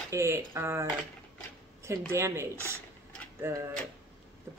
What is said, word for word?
it uh, can damage the, the